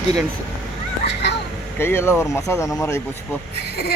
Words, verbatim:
Experience கையெல்லாம் ஒரு massage அந்த மாதிரி ஆகி போச்சு போ.